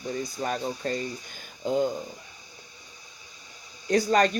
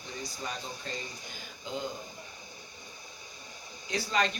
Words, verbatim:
but it's like, okay, uh, it's like you